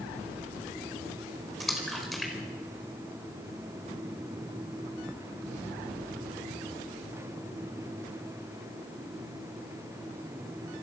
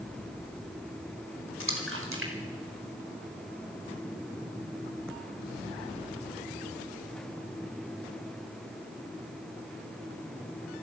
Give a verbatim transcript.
(no speech)